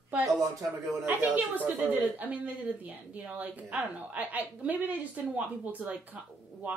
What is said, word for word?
But a long time ago, when I, I think it was good they did it. I mean, they did it at the end. You know, like yeah. I don't know. I, I maybe they just didn't want people to like watch